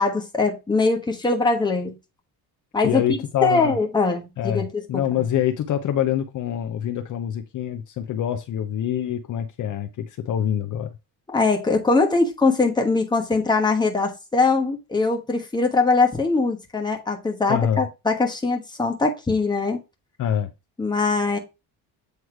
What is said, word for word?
É meio que o estilo brasileiro. Mas E o aí que tu tá. você... Ah, diga, É, não, desculpa. mas e aí tu tá trabalhando com, ouvindo aquela musiquinha que tu sempre gosta de ouvir? Como é que é? O que que você tá ouvindo agora? É, como eu tenho que concentra- me concentrar na redação, eu prefiro trabalhar sem música, né? Apesar da, Aham. ca- da caixinha de som tá aqui, né? É. Mas